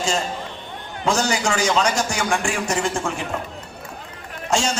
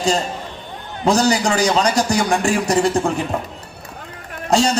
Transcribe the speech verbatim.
முதல்ல எங்களுடைய வணக்கத்தையும் நன்றியும் தெரிவித்துக் கொள்கின்றோம். ஐயா